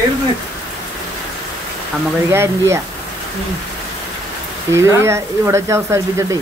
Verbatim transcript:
നമുക്കൊരു കാര്യം ചെയ്യാം, ടി വി ഇവിടെ വെച്ച് അവസാനിപ്പിച്ചിട്ടേ